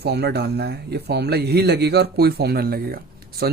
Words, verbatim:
Formula डालना है, ये फॉर्मूला यही लगेगा और कोई फॉर्मूला नहीं लगेगा।